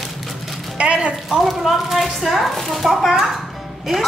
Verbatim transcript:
En het allerbelangrijkste voor papa is